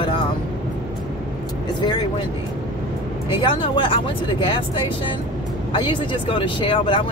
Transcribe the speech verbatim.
But um, it's very windy. And y'all know what? I went to the gas station. I usually just go to Shell, but I went